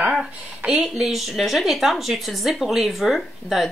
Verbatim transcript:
Et les, le jeu des temples que j'ai utilisé pour les vœux de,